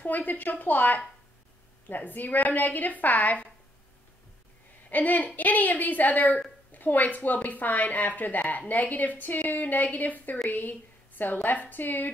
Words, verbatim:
point that you'll plot, that's zero, negative five. And then any of these other points will be fine after that. Negative two, negative three, so left two,